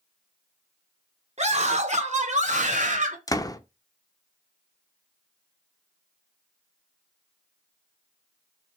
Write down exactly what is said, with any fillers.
(no speech)